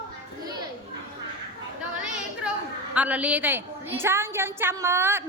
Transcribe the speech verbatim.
đọc là lê krong ọt là lê đây trang dân chăm mơ